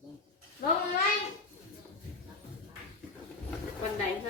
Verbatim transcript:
ลงไหมวันไหน